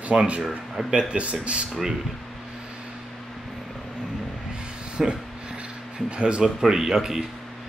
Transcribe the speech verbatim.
plunger. I bet this thing's screwed. It does look pretty yucky.